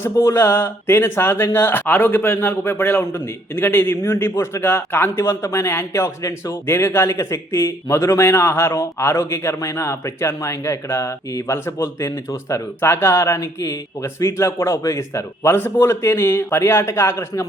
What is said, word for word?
పువ్వుల తేనె సహజంగా ఆరోగ్య ప్రయోజనాలకు ఉపయోగపడేలా ఉంటుంది. ఎందుకంటే ఇది ఇమ్యూనిటీ బూస్టర్ గా, కాంతివంతమైన యాంటీ ఆక్సిడెంట్స్, దీర్ఘకాలిక శక్తి, మధురమైన ఆహారం, ఆరోగ్యకరమైన ప్రత్యామ్నాయంగా ఇక్కడ ఈ వలస పూల తేనెని చూస్తారు. శాకాహారానికి ఒక స్వీట్ లా కూడా ఉపయోగిస్తారు. వలస పూల తేనె పర్యాటక ఆకర్షణగా